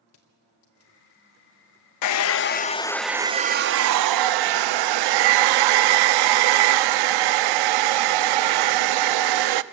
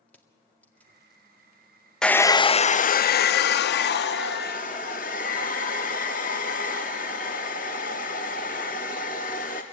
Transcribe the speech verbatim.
(no speech)